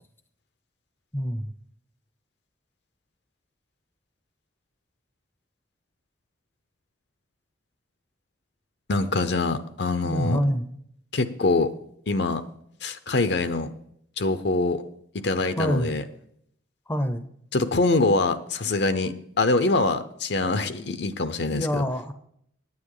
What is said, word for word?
うんなんかじゃあ、あの、はい、結構今、海外の情報をいただいたのはい、で、はい。ちょっと今後はさすがに、あ、でも今は治安いいいいかもしれないでいやすけど、ー、